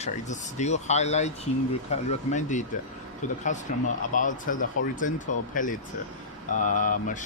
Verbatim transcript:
It's still highlighting rec recommended to the customer about the horizontal pellet uh, machine.